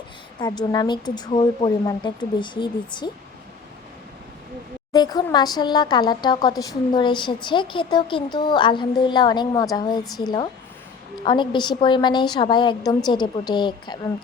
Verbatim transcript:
তার জন্য আমি একটু ঝোল পরিমাণটা একটু বেশিই দিচ্ছি। দেখুন মাশাআল্লাহ কালারটাও কত সুন্দর এসেছে, খেতেও কিন্তু আলহামদুলিল্লাহ অনেক মজা হয়েছিল। অনেক বেশি পরিমাণে সবাই একদম চেটেপুটে